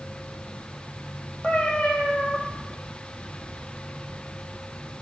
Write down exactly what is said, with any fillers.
(no speech)